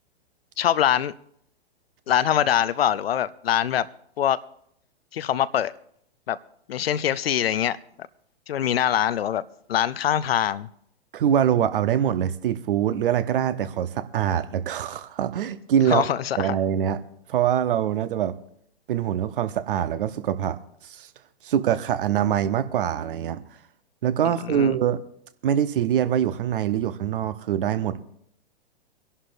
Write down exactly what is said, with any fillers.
ชอบร้านร้านธรรมดาหรือเปล่าหรือว่าแบบร้านแบบพวกที่เขามาเปิดแบบอย่างเช่น เค เอฟ ซี อฟซีอะไรเงี้ยแบบที่มันมีหน้าร้านหรือว่าแบบร้านข้างทางคือวาโลอะเอาได้หมดเลยสตรีทฟู้ดหรืออะไรก็ได้แต่ขอสะอาดแล้วก็กินแล้อ๋อ ว สะอะไรอาดเนี้ยเพราะว่าเราน่าจะแบบเป็นห่วงเรื่องความสะอาดแล้วก็สุขภาพสุขอนามัยมากกว่าอะไรเงี้ยแล้วก็อืคือมไม่ได้ซีเรียสว่าอยู่ข้างในหรืออยู่ข้างนอกคือได้หมด